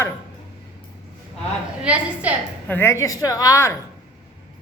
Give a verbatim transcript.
R. Register. Register R.